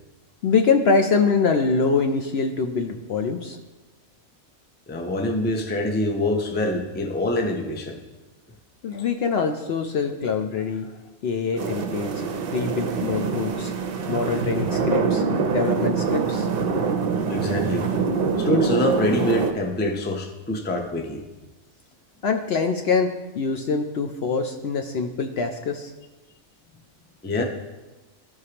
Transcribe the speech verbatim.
We can price them in a low initial to build volumes. A volume-based strategy works well in online education. We can also sell cloud ready A I templates, pre-built notebooks, model training scripts, development scripts. Exactly. Students love ready-made templates so to start quickly. And clients can use them to force in a simple tasks. Yeah.